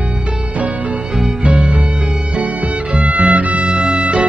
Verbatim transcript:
(no speech)